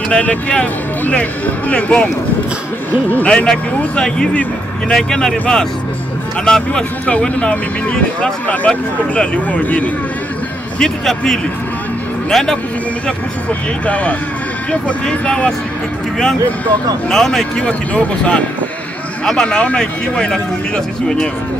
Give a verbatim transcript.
inaelekea kule kule Ngong na inageuza hivi inaingia na reverse, anaambiwa shuka uende na mimini sasa na baki huko bila aliua wengine. Kitu cha pili, naenda kuzungumzia kuhusu arobaini na nane hours. Hiyo arobaini na nane hours kivyangu naona ikiwa kidogo sana, ama naona ikiwa inatuumiza sisi wenyewe.